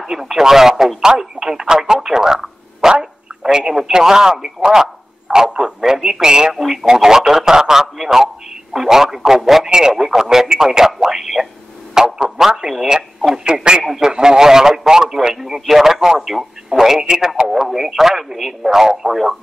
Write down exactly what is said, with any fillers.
Get him ten rounds before you fight in case the fight go ten rounds, right? And in the ten rounds, guess what? I'll put Mandeep in, who who's one thirty-five pounds, you know, we only can go one hand with, because Mandeep ain't got one hand. I'll put Murphy in, who's six eight, who just move around like Bona do and use his jab like Bona do, who ain't hitting him hard, who ain't trying to get him at all for real.